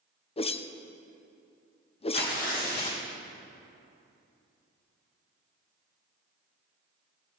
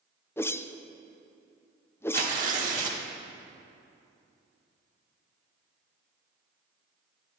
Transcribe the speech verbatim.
(no speech)